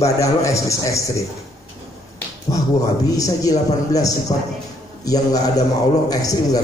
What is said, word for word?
Badan lo es es ekstrim. Wah gue gak bisa Ji delapan belas sifat yang gak ada sama Allah ekstrim gak